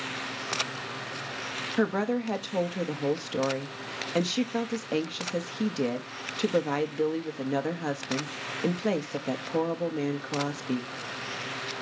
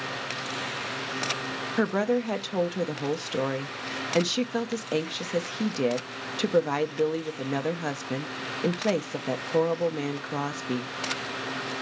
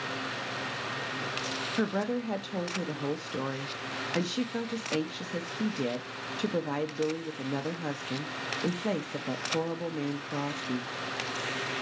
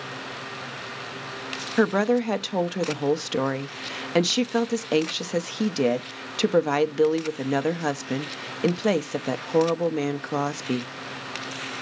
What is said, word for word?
Her brother had told her the whole story, and she felt as anxious as he did to provide Billy with another husband in place of that horrible man Crosby.